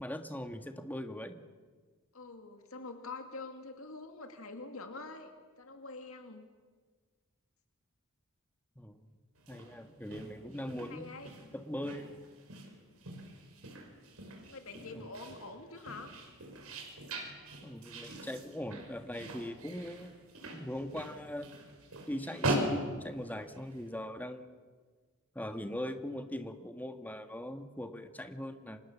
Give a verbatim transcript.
mặt đất xong rồi mình sẽ tập bơi kiểu vậy. Ừ, xong rồi coi chân theo cái hướng mà thầy hướng dẫn ấy, cho nó quen. Ừ. Hay nha, bởi vì mình cũng đang muốn tập bơi. Mày chạy chạy bộ ổn chứ hả? Ừ, chạy cũng ổn, đợt này thì cũng vừa hôm qua đi chạy chạy một giải xong thì giờ đang uh, nghỉ ngơi, cũng muốn tìm một bộ môn mà nó phù hợp với chạy hơn là